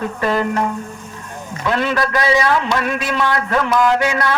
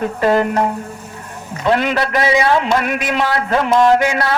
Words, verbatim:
बंद गळ्या मंदी माझ मावेना